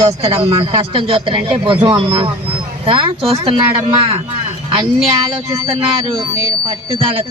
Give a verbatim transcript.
చూస్తాడమ్మా, కష్టం చూస్తాడంటే భుజం అమ్మా చూస్తున్నాడమ్మా, అన్ని ఆలోచిస్తున్నారు. మీరు పట్టుదల